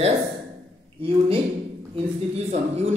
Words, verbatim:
as unique institution.